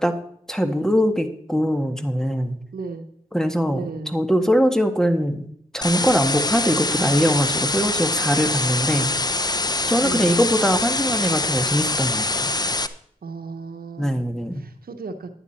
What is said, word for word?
딱 잘 모르겠고, 저는. 네. 그래서 네. 저도 솔로지옥은 전권 안복 하도 이것도 날려가지고 솔로지옥 사를 봤는데, 저는 그냥 네. 이거보다 환승연애가 더 재밌었던 것 같아요. 어, 네, 네. 저도 약간